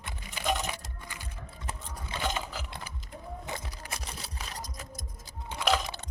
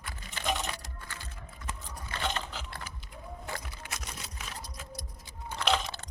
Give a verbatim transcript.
(no speech)